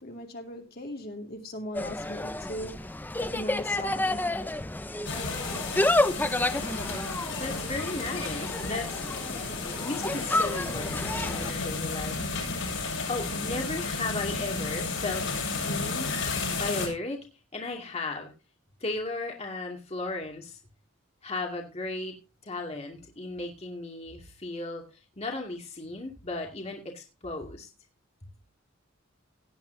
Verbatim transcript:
pretty much every occasion if someone asks me to. Ooh, kakalaka. That's very nice. That's you said so much. Oh, never have I ever felt seen by a lyric, and I have. Taylor and Florence have a great talent in making me feel not only seen but even exposed.